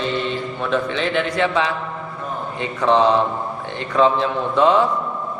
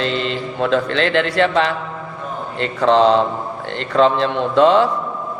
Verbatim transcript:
Mudhof ilaih dari siapa? Ikram. Ikramnya mudhof,